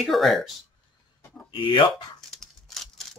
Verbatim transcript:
secret rares. Yep.